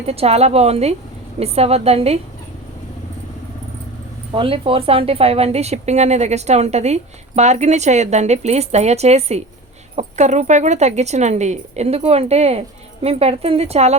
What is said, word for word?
అయితే చాలా బాగుంది, miss అవ్వద్దండి. Only four seventy five అండి. షిప్పింగ్ అనేది ఎక్స్ట్రా ఉంటుంది. బార్గెన్ చేయొద్దండి ప్లీజ్, దయచేసి ఒక్క రూపాయి కూడా తగ్గించనండి. ఎందుకు అంటే మేము పెడుతుంది చాలా